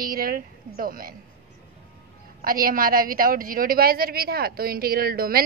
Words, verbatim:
integral domain, और ये हमारा विदाउट जीरो डिवाइजर भी था तो इंटीग्रल डोमेन